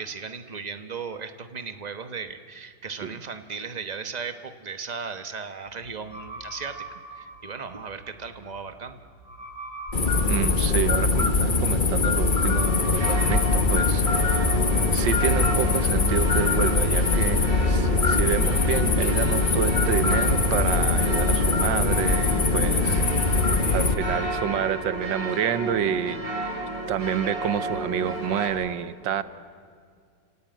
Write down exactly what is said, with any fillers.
que sigan incluyendo estos minijuegos de, que son infantiles de ya de esa época, de esa, de esa región asiática. Y bueno, vamos a ver qué tal, cómo va abarcando. Mm, sí, ahora como estás comentando lo último del protagonista, pues sí tiene un poco de sentido que él vuelva, ya que si, si vemos bien, él ganó todo este dinero para ayudar a su madre, y pues al final su madre termina muriendo y también ve cómo sus amigos mueren y tal.